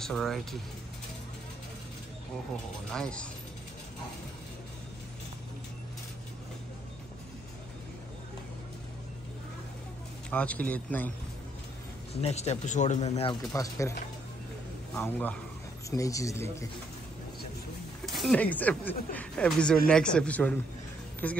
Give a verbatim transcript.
variety. Oh, nice. आज के लिए इतना ही। नेक्स्ट एपिसोड में मैं आपके पास फिर आऊँगा कुछ नई चीज़ लेके। नेक्स्ट एपिसोड नेक्स्ट एपिसोड में किसके